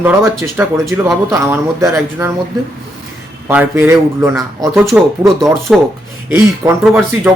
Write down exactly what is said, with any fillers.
ধরাবার চেষ্টা করেছিল, ভাবো তো, আমার মধ্যে আর একজনের মধ্যে, পার পেরে উঠলো না। অথচ পুরো দর্শক এই কন্ট্রোভার্সি